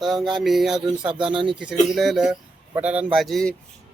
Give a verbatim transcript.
तर आम्ही अजून साबुदाणा आणि खिचडी दिलेलं, बटाटा भाजी